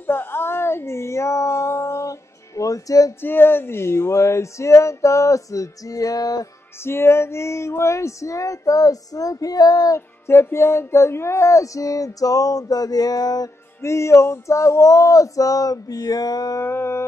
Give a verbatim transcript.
的爱你呀、啊，我渐渐你危险的世界，写你危险的诗篇，天边的月，心中的脸，你永在我身边。